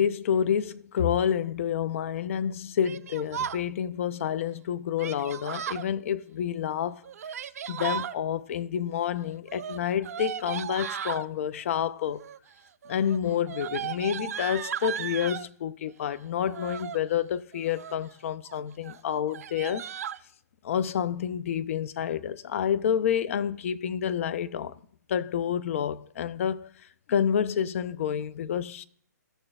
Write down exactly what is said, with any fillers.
These stories crawl into your mind and sit there, waiting for silence to grow louder. Even if we laugh them off in the morning, at night they come back stronger, sharper, and more vivid. Maybe that's the real spooky part, not knowing whether the fear comes from something out there or something deep inside us. Either way, I'm keeping the light on, the door locked, and the conversation going because